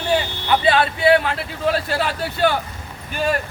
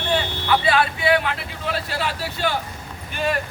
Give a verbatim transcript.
आपले आरपीआय मांडा टिटवाला शहराध्यक्ष जे